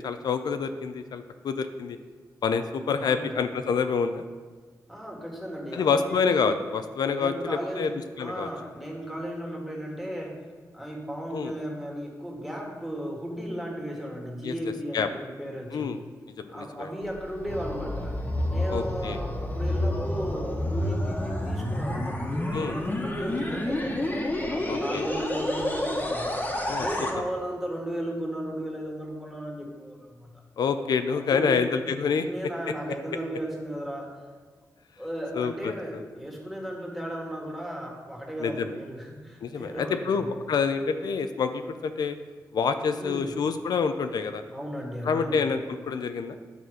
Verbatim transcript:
చాలా చౌకగా దొరికింది. చాలా తక్కువ దొరికింది. అబ్బా! నేను సూపర్ హ్యాపీ అనుకున్న సందర్భం ఉందా? ఆ! ఖచ్చితంగా అండి. అది అప్పుడు వస్తువైనా గావచ్చు. వస్తువైనా నేను గావచ్చు, లేకపోతే కాలేజ్ ఆ! దుస్తులైనా గావచ్చు. నేను కాలేజ్‌లో ఉన్నప్పుడేంటంటే ఆహ్, ఈ పవన్ హ్మ్. కళ్యాణ్ గాని ఎక్కువ గ్యాప్ హుడ్డీలు లాంటివి వేసేవాడండి. యెస్. యెస్. జీఏబీ అని గ్యాప్. చెప్పి పేరొచ్చి. హ్మ్. నిజమే. అవ్ నిజమే. అవి అక్కడ ఉండేవన్నమాట. నేను ఓకే. అప్పుడు వెళ్ళినప్పుడు ఇది ఇది తీసుకున్నాను. ఏంటి హ్మ్. ఇంత హుడ్డీ వచ్చిందంటే అప్పుడు ఓకే. నాలుగు వేల ఐదు వందలు పెట్టేసాను. ఆ! ఏంటి సూపర్. కావాలంతా రెండు వేలకు కొన్నాను, రెండు వేల ఐదు వందలకు కొన్నాను అని చెప్పేవాళ్ళన్నమాట. ఓకే. నువ్వు కానీ నేను ఐదు వందలకే కొని నేను నాకు ఐదు వందలకి వచ్చింది కదరా! ఆహ్, అంటే సూపర్. సూపర్. యేసుకునే దాంట్లో తేడా ఉన్నా కూడా ఒకటే కదా నిజమే. పేరు. నిజమే. అయితే ఇప్పుడు పేరొకటే. అక్కడ ఏంటంటే స్మగుల్ గుడ్స్ అంటే వాచెస్, హ్మ్. షూస్ కూడా ఉంటుంటాయి గదా! అవునండి. అవి అలాంటివి ఏమైనా ఉన్నాయండి. కొనుక్కోవడం జరిగిందా?